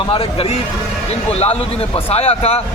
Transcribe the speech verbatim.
हमारे गरीब जिनको लालू जी ने बसाया था